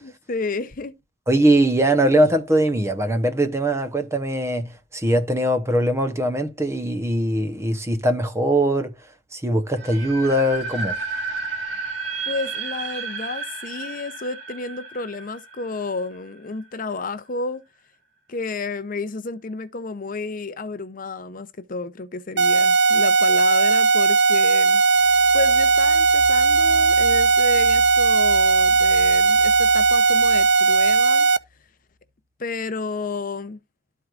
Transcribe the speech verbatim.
Sí. Oye, ya no hablemos tanto de mí, ya, para cambiar de tema, cuéntame si has tenido problemas últimamente y, y- y si estás mejor, si buscaste ayuda, ¿cómo? Pues la verdad sí, estuve teniendo problemas con un trabajo que me hizo sentirme como muy abrumada, más que todo, creo que sería la palabra, porque pues yo estaba empezando es en esto de esta etapa como de prueba, pero